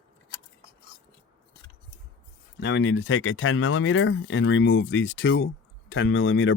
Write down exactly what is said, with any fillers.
Now we need to take a ten millimeter and remove these two ten millimeter